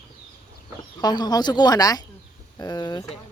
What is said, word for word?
ของของสุกูหันได้เออ